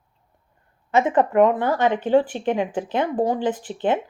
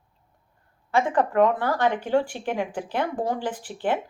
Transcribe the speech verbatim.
அதுக்கப்புறம் நான் அரை கிலோ சிக்கன் எடுத்திருக்கேன், போன்லெஸ் சிக்கன்.